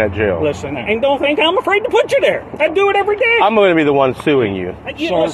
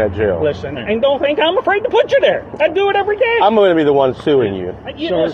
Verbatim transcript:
Jail. Listen, and don't think I'm afraid to put you there. I do it every day. I'm going to be the one suing you. you so,